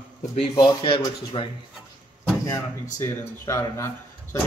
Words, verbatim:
the B bulkhead, which is right here. I don't know if you can see it in the shot or not.